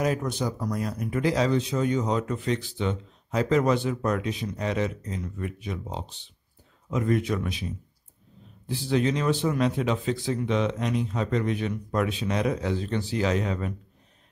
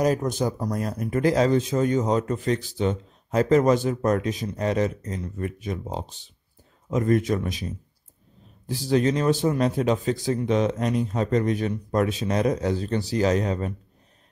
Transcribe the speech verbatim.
Alright, what's up, Amaya, and today I will show you how to fix the hypervisor partition error in VirtualBox or virtual machine. This is a universal method of fixing the any Hyper-V partition error. As you can see, I have an